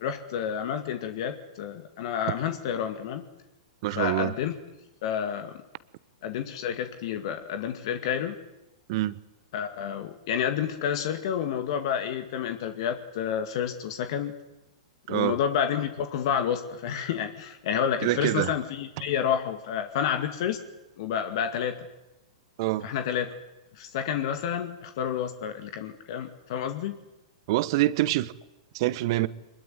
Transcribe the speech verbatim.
رحت عملت انترفيوهات. انا مهندس طيران تمام، ما شاء الله. فقدمت قدمت في شركات كتير بقى. قدمت في اير كايرو، امم يعني قدمت في كذا شركه، والموضوع بقى ايه، بتعمل انترفيوهات فيرست وسكند، والموضوع بعدين بيتوقف بقى على الواسطه فاهم يعني يعني هقول لك الفيرست مثلا في ليا راحوا، فانا عديت فيرست وبقى بقى ثلاثه، اه فاحنا ثلاثه في السكند مثلا اختاروا الواسطه اللي كان فاهم فاهم قصدي؟ الواسطه دي بتمشي في تسعين في المية